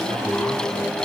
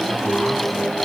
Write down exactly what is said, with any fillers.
(no speech)